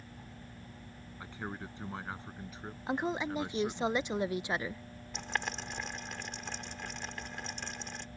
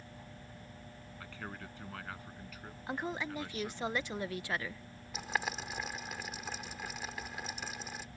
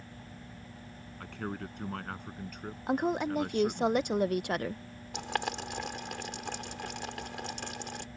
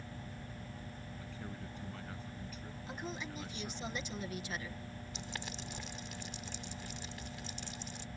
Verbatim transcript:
I carried it through my African trip. Uncle and nephew saw little of each other.